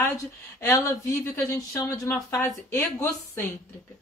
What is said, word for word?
ela vive o que a gente chama de uma fase egocêntrica.